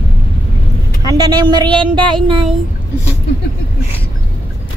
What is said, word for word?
Handa na yung merienda, inay.